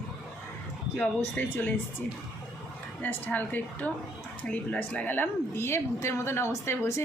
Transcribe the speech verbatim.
কি অবস্থায় চলে এসেছি। জাস্ট হালকা একটু লিপ গ্লস লাগালাম, দিয়ে ভূতের মতন অবস্থায় বসে